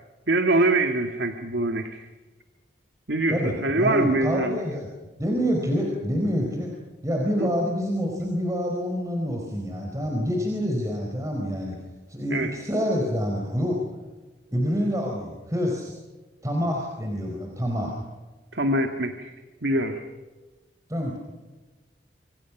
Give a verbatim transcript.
Biraz ona benziyor sanki bu örnek. Ne diyorsun? Evet, hani var mı benzer? Demiyor ki, demiyor ki ya bir vadi bizim olsun, bir vadi onların olsun yani. Tamam geçiniriz yani, tamam mı yani? Evet. Sığarız yani. Yok. Öbürünü de alıyor. Hırs. Tamah deniyor buna. Tamah. Tamah etmek. Biliyorum. Tamam.